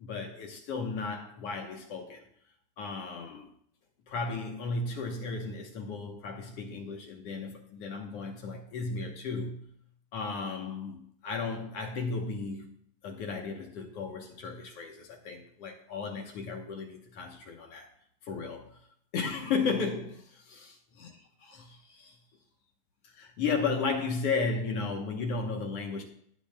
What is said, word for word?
but it's still not widely spoken. Um, probably only tourist areas in Istanbul probably speak English, and then if then I'm going to like Izmir too. Um, I don't. I think it'll be a good idea to, to go over some Turkish phrases. I think like all of next week, I really need to concentrate on that for real. Yeah, but like you said, you know, when you don't know the language,